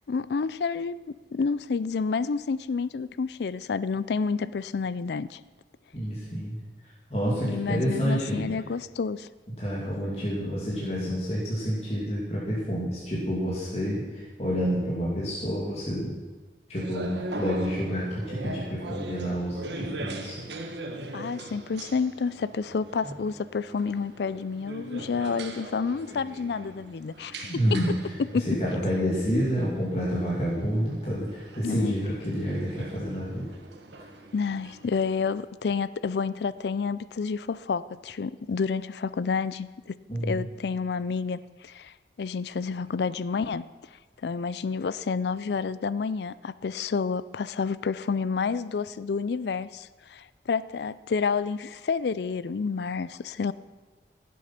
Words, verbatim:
Um, um cheiro de, não sei dizer, mais um sentimento do que um cheiro, sabe? Não tem muita personalidade. Sim, sim. Nossa, que E, mas mesmo assim interessante. ele é gostoso. Então é como tipo, você tivesse um sexto sentido para perfumes. Tipo, você olhando para uma pessoa, você, tipo, deve julgar que tipo de perfume ela usa e tudo mais. Ah, cem por cento. Se a pessoa passa- usa perfume ruim perto de mim, eu já olho assim e falo, não sabe de nada da vida. Esse cara tá indeciso, é um completo vagabundo, tá decidindo o que ele ainda quer fazer na vida. Não, eu tenho, eu vou entrar até em âmbitos de fofoca. Tipo, durante a faculdade, eu eu Uhum. tenho uma amiga, a gente fazia faculdade de manhã. Então imagine você, nove horas da manhã, a pessoa passava o perfume mais doce do universo para ter aula em fevereiro, em março, sei lá.